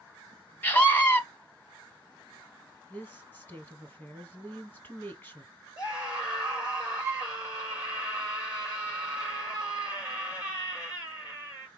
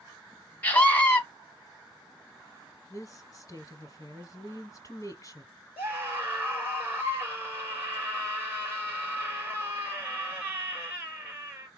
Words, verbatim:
This state of affairs leads to makeshift.